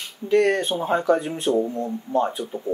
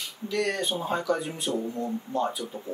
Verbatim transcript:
でその徘徊事務所もまあちょっとこ